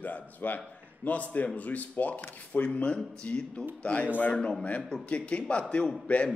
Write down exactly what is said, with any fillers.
Vai. Nós temos o Spock, que foi mantido, tá, em Iron Man, porque quem bateu o pé